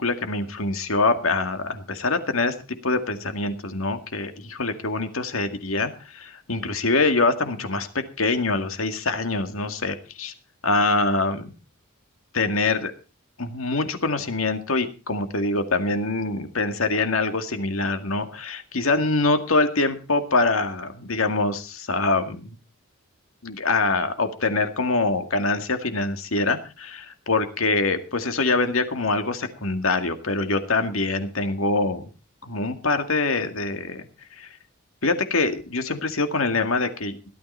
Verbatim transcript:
Que me influenció a, a, a empezar a tener este tipo de pensamientos, ¿no? Que, híjole, qué bonito se diría. Inclusive yo hasta mucho más pequeño, a los seis años, no sé, a tener mucho conocimiento y, como te digo, también pensaría en algo similar, ¿no? Quizás no todo el tiempo para, digamos, a, a obtener como ganancia financiera, porque pues eso ya vendría como algo secundario, pero yo también tengo como un par de, de... Fíjate que yo siempre he sido con el lema de que